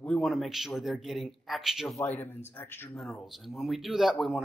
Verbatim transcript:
we want to make sure they're getting extra vitamins, extra minerals. And when we do that, we want